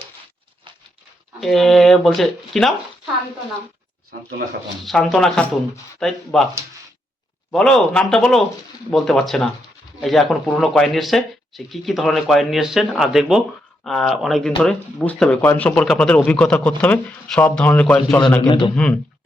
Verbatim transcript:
এ বলছে কি নাম? শান্তনা। শান্তনা খাতুন। শান্তনা খাতুন, তাই? বাহ, বলো নামটা বলো। বলতে পারছে না। এই যে এখন পুরনো কয়েন নিয়ে এসছে, সে কী কী ধরনের কয়েন নিয়ে এসছেন আর দেখবো। অনেকদিন ধরে বুঝতে হবে কয়েন সম্পর্কে, আপনাদের অভিজ্ঞতা করতে হবে। সব ধরনের কয়েন চলে না কিন্তু। হুম